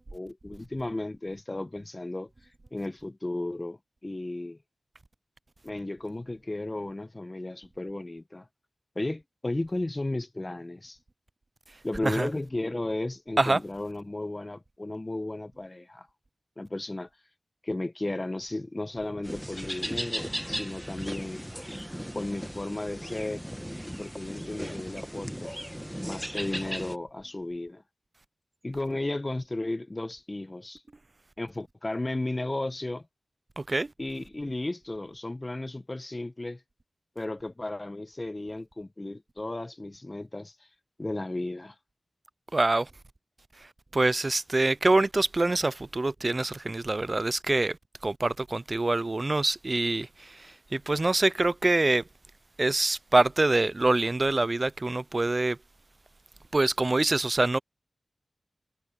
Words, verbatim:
U- Últimamente he estado pensando en el futuro y, men, yo como que quiero una familia súper bonita. Oye, oye, ¿cuáles son mis planes? Lo primero que quiero es Ajá. encontrar una muy buena, una muy buena pareja, una persona que me quiera, no, si- no solamente por mi dinero, sino también por mi forma de ser y porque yo entiendo que yo le aporto más que dinero a su vida. Y con ella construir dos hijos, enfocarme en mi negocio Ok. y, y listo. Son planes súper simples, pero que para mí serían cumplir todas mis metas de la vida. Wow. Pues este, qué bonitos planes a futuro tienes, Argenis. La verdad es que comparto contigo algunos y, y pues no sé, creo que es parte de lo lindo de la vida que uno puede, pues como dices, o sea, no